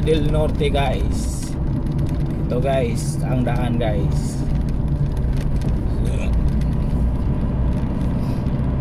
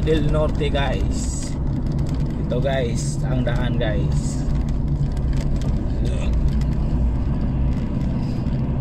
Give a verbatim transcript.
del Norte guys. Ito guys, ang daan guys.